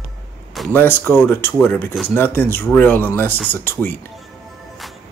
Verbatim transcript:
But let's go to Twitter because nothing's real unless it's a tweet.